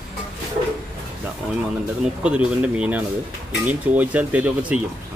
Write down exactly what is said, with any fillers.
ഇതാ ഓൻ വന്നിട്ടുണ്ട്. അത് മുപ്പത് രൂപൻ്റെ മീനാണത്. ഇനിയും ചോദിച്ചാൽ തരുമൊക്കെ ചെയ്യും.